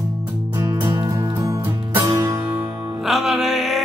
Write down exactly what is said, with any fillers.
Another day.